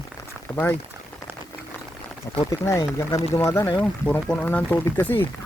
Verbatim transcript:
sa bahay. Maputik na eh. Diyan kami dumadaan eh. Oh. Purong puno ng tubig kasi.